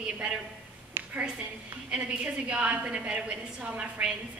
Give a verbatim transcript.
be a better person, and because of y'all, I've been a better witness to all my friends.